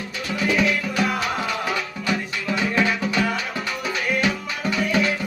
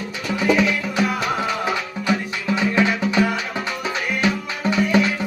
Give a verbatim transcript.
(no speech)